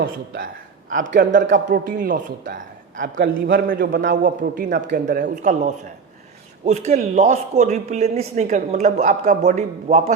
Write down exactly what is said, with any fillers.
Loss होता है, आपके अंदर का प्रोटीन लॉस होता है, आपका लीवर में जो बना हुआ प्रोटीन आपके अंदर है उसका लॉस है। उसके लॉस को रिप्लेनिश नहीं कर, मतलब आपका बॉडी वापस